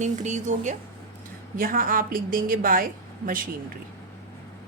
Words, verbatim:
Increase हो गया। यहाँ आप लिख देंगे बाय मशीनरी।